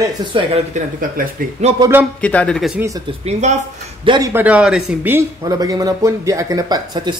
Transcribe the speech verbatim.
Sesuai kalau kita nak tukar clutch plate. No problem. Kita ada dekat sini satu spring valve daripada Racing B. Walau bagaimanapun dia akan dapat satu